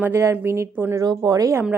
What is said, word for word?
আমাদের আর মিনিট পনেরো পরেই আমরা